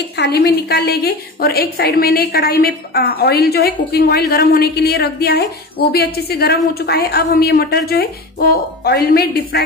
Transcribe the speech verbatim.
एक थाली में निकाल लेंगे और एक साइड मैंने कढ़ाई में ऑयल जो है कुकिंग ऑयल गर्म होने के लिए रख दिया है, वो भी अच्छे से गर्म हो चुका है। अब हम ये मटर जो है वो ऑयल में डीप फ्राई